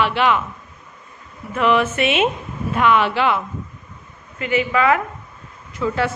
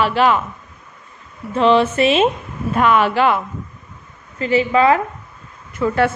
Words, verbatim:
धागा, ध से धागा। फिर एक बार छोटा